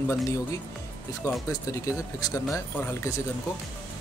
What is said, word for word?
बंदी होगी, इसको आपको इस तरीके से फिक्स करना है और हल्के से गन को